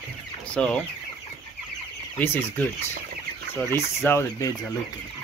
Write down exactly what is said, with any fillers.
So this is good. So this is how the beds are looking.